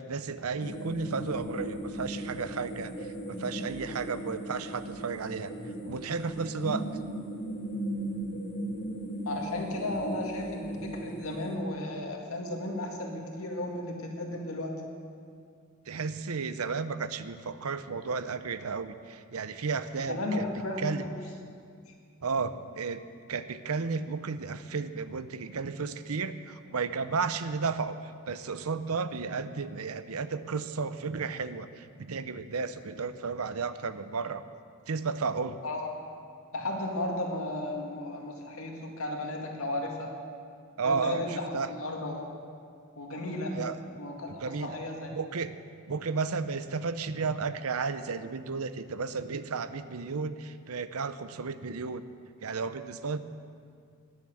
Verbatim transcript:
لازم اي كل الفاتوره قريب، ما فيهاش حاجه خارجه، ما فيهاش اي حاجه ما ينفعش حد يتفرج عليها، مضحكه في نفس الوقت. عشان كده انا شايف ان فكره زمان وافلام زمان احسن بكتير قوي من اللي بتتقدم دلوقتي. تحس زمان ما كانش بيفكر في موضوع الاجر ده قوي، يعني في افلام زمان كان كان بيتكلم اه إيه، كان بيتكلف، ممكن فيلم منتج يكلف فلوس كتير وما يجمعش اللي دفعه، بس قصاد ده بيقدم يعني بيقدم قصة وفكرة حلوة بتعجب الناس وبيقدروا يتفرجوا عليها أكتر من مرة، تثبت في عقولهم. اه لحد النهارده م- مسرحيه سك على بناتك لو عارفها، اه ما اه زالت لحد شفتها. النهارده وجميله لا وجميلة. كمسرحيه زي. ممكن ممكن مثلا ما يستفادش بيها بأجر عالي زي اليومين دولت، انت مثلا بيدفع مية مليون بيرجع له خمسمية مليون، يعني هو بالنسبة له